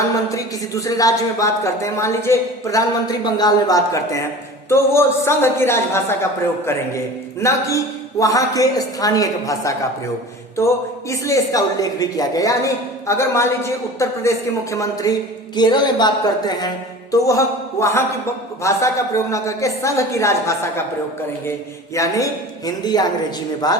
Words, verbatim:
प्रधानमंत्री किसी दूसरे राज्य में बात करते हैं, मान लीजिए प्रधानमंत्री बंगाल में बात करते हैं, तो वो संघ की राजभाषा का प्रयोग करेंगे, न कि वहां के स्थानीय भाषा का प्रयोग। तो इसलिए इसका उल्लेख भी किया गया। यानी अगर मान लीजिए उत्तर प्रदेश के मुख्यमंत्री केरल में बात करते हैं तो वह वहां की भाषा का प्रयोग न करके संघ की राजभाषा का प्रयोग करेंगे, यानी हिंदी या अंग्रेजी में बात